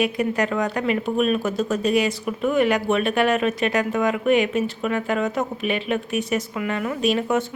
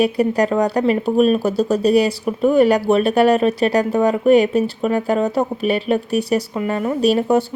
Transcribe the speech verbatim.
ఎక్కిన తర్వాత మినపగుళ్ళను కొద్ది కొద్దిగా వేసుకుంటూ ఇలా గోల్డ్ కలర్ వచ్చేటంత వరకు వేయించుకున్న తర్వాత ఒక ప్లేట్లోకి తీసేసుకున్నాను. దీనికోసం